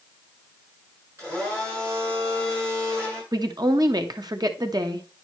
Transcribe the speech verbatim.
We could only make her forget the day.